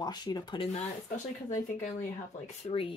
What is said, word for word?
washi to put in that, especially because I think I only have like three